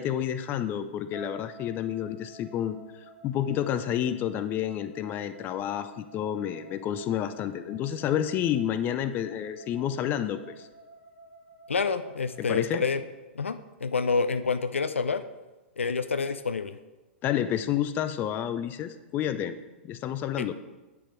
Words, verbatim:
te voy dejando, porque la verdad es que yo también ahorita estoy con un poquito cansadito también, el tema del trabajo y todo me, me consume bastante. Entonces, a ver si mañana empe- eh, seguimos hablando, pues. Claro, ¿Te este, parece? estaré, ajá, en cuando, en cuanto quieras hablar, eh, yo estaré disponible. Dale, pues un gustazo, ¿ah, Ulises? Cuídate, ya estamos hablando. Sí.